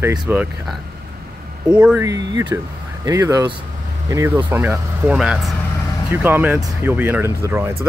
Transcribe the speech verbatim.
Facebook, or YouTube. Any of those, any of those format, formats. If you comment, you'll be entered into the drawing. So